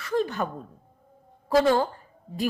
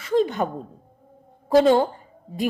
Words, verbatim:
অবশ্যই ভাবুন। কোনো